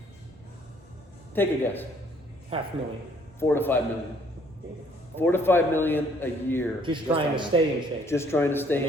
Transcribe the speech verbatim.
Take a guess. Half million. Four to five million. Four to five million a year. Just trying to stay in shape. Just trying to stay in shape.